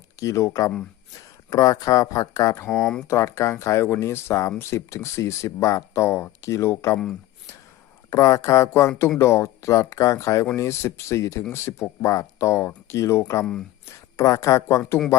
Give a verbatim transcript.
กิโลกรัมราคาผักกาดหอมตลาดกลางขายวันนี้ สามสิบถึงสี่สิบ บาทต่อกิโลกรัมราคากวางตุ้งดอกตลาดกลางขายวันนี้ สิบสี่ถึงสิบหก บาทต่อกิโลกรัมราคากวางตุ้งใบ